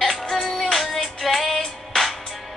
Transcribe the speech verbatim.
(no speech)